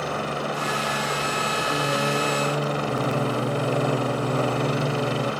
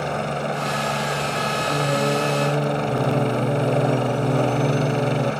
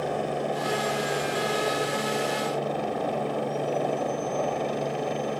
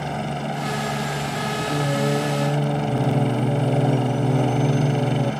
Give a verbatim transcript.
(no speech)